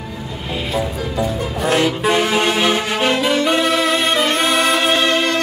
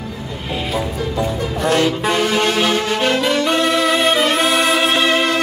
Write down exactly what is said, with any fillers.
(no speech)